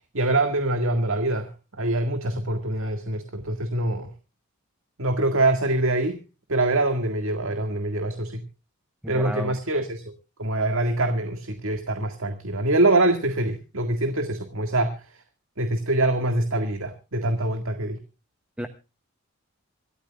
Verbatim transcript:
y a ver a dónde me va llevando la vida. Ahí hay muchas oportunidades en esto, entonces no, no creo que vaya a salir de ahí, pero a ver a dónde me lleva, a ver a dónde me lleva, eso sí. Pero lo que más quiero es eso, como erradicarme en un sitio y estar más tranquilo. A nivel laboral estoy feliz, lo que siento es eso, como esa, necesito ya algo más de estabilidad, de tanta vuelta que di.